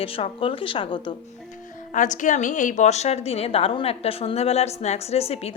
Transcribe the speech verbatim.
সকলকে স্বাগত। আজকে আমি এই বর্ষার দিনে দারুণ একটা সন্ধ্যাবেলার স্ন্যাক্স রেসিপি